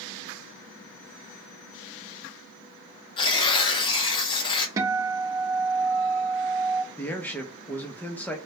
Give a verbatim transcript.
The airship was within sight